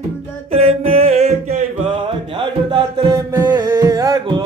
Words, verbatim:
tremer, quem vai me ajudar a tremer agora?